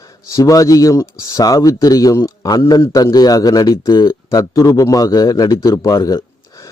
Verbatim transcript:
சிவாஜியும் சாவித்திரியும் அண்ணன் தங்கையாக நடித்து தத்துரூபமாக நடித்திருப்பார்கள்.